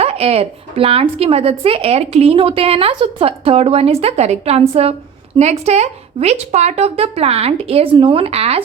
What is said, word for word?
Air, plants की मदद से एयर क्लीन होते हैं ना, so third one is the correct answer. Next है, which part of the plant is known as